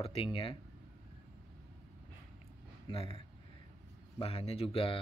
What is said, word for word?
Portingnya. Nah, bahannya juga